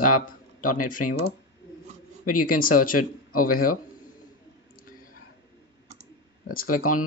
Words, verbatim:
app dot net Framework, but you can search it over here. Let's click on